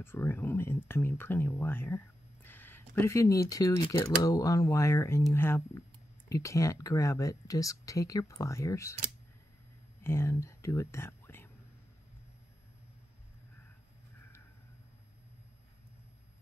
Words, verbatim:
room, and I mean plenty of wire. But if you need to, you get low on wire and you have you can't grab it, just take your pliers and do it that way.